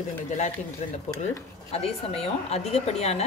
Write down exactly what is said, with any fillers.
Gelatine என்ற பொருள். அதே சமயம் அதிகப்படியான